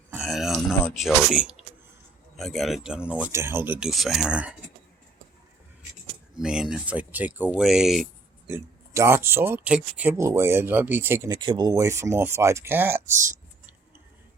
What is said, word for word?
I don't know, Jody. I gotta, I don't know what the hell to do for her. I mean, if I take away the dots, oh, take the kibble away. I'd be taking the kibble away from all five cats.